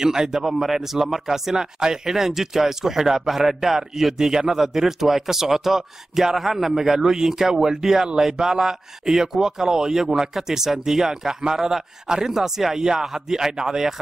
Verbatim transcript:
in ay daba mareen isla markaasina ay xidheen jidka isku xidha Bahradar iyo deegaanada diriirtu ay ka socoto gaar ahaan magaalooyinka Waldiya Laybala iyo kuwa kale oo iyaguna ka tirsan deegaanka Axmaarada arrintaasi ayaa hadii ay dhacday